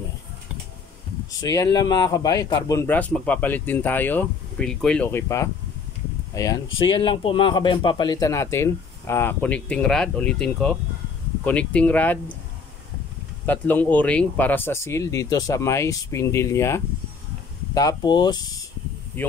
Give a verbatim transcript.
So yan lang mga kabay, carbon brush, magpapalit din tayo. Field coil okay pa. Ayan. So yan lang po mga kabay ang papalitan natin. Uh, connecting rod, ulitin ko. Connecting rod, tatlong o-ring para sa seal dito sa may spindle niya. Tapos